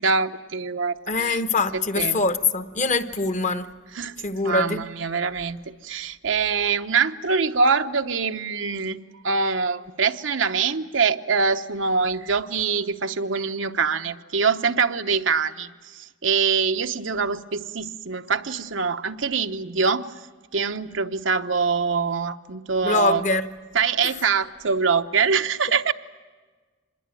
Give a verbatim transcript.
da qualche parte. Eh, infatti, per forza. Io nel pullman, figurati. Mamma mia, veramente. Eh, un altro ricordo che mh, ho impresso nella mente eh, sono i giochi che facevo con il mio cane, perché io ho sempre avuto dei cani e io ci giocavo spessissimo, infatti ci sono anche dei video, perché io mi improvvisavo appunto... Vlogger. Sai, esatto, vlogger.